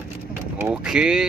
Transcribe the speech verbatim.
Okay.